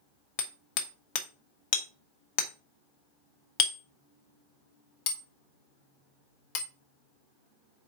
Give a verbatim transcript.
(no speech)